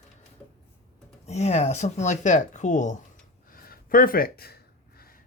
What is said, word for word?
Yeah, something like that. Cool. Perfect.